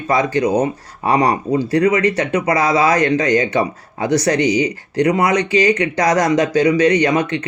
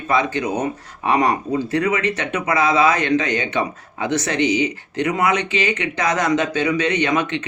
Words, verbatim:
பார்க்கிறோம். ஆமாம், உன் திருவடி தட்டுப்படாதா என்ற ஏக்கம். அது சரி, திருமாலுக்கே கிட்டாத அந்த பெரும்பேறு எமக்கு